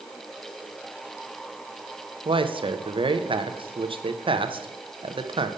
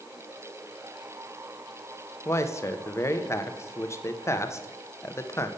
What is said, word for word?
Weiss said the very acts which they passed at the time